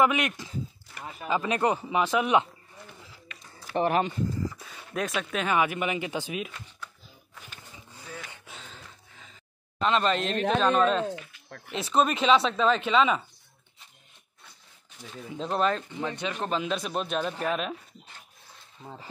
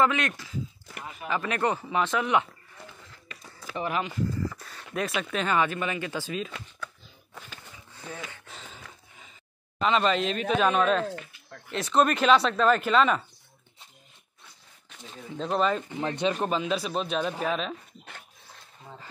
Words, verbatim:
Public अपने को माशाल्लाह। और हम देख सकते हैं हाजी मलंग की तस्वीर। खाना भाई ये भी तो जानवर है, इसको भी खिला सकता है भाई, खिलाना। देखो भाई मच्छर को बंदर से बहुत ज़्यादा प्यार है।